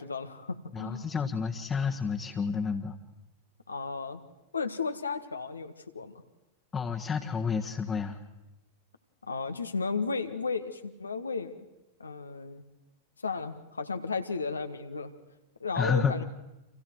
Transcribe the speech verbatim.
知道了。然后是叫什么虾什么球的那个。啊，我有吃过虾条，你有吃过吗？哦，虾条我也吃过呀。啊，就什么味味什么味，嗯、算了，好像不太记得它的名字了。然后我感